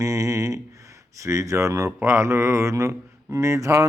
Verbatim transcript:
সৃজন পালন নিধান